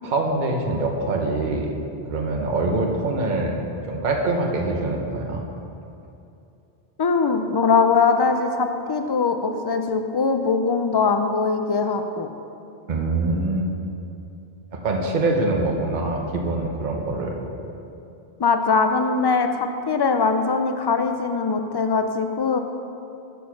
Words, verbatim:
파운데이션 역할이 그러면 얼굴 톤을 좀 깔끔하게 해 주는 거야? 응, 뭐라고 해야 되지? 잡티도 없애주고, 모공도 안 보이게 하고. 음. 약간 칠해 주는 거구나, 기본 그런 거를. 맞아. 근데 잡티를 완전히 가리지는 못해가지고,